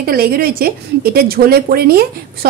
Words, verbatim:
একটা লেগে রয়েছে, এটা ঝোলে পরে নিয়ে